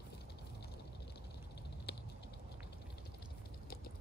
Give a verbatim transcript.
(no speech)